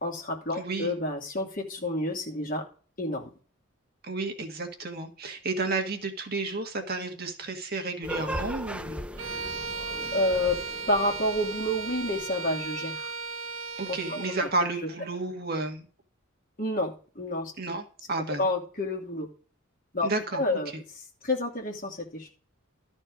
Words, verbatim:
en se rappelant que, Oui. bah, si on fait de son mieux, c'est déjà énorme. Oui, exactement. Et dans la vie de tous les jours, ça t'arrive de stresser régulièrement ou? Heu, par rapport au boulot, oui, mais ça va, je gère. OK, Franchement, mis à part le je gère. boulot, heu Non, non, c'était non? Ah c'était bah, vraiment que le boulot. Bah, en tout d'accord, cas, heu, OK. c'est très intéressant cet échange.